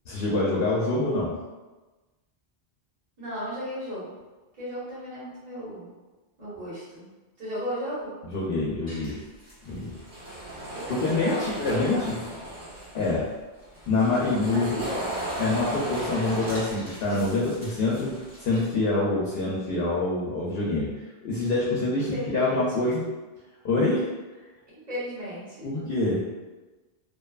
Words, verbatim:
Você chegou a jogar o jogo ou não? Não, não joguei o jogo. Porque o jogo também não é muito meu, meu gosto. Tu jogou o jogo? Joguei, joguei. Joguei. Porque é meio antigo, é meio antigo. É. Na Maribu, é uma proporção, vamos botar assim, de estar noventa por cento sendo fiel, sendo fiel ao, ao videogame. Esses dez por cento eles têm que criar alguma Infelizmente. coisa. Oi? Infelizmente. Por quê?